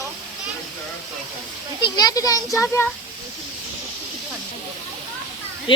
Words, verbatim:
You think Ned did that in job, yeah?